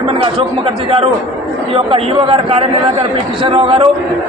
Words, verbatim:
అశోక్ ముఖర్జీ గారు ఈ యొక్క ఈవో గారు కార్యనిర్వాహక కిషన్ రావు గారు